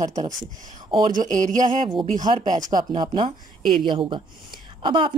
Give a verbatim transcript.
हर तरफ से, और जो एरिया है वो भी हर पैच का अपना अपना एरिया होगा। अब आपने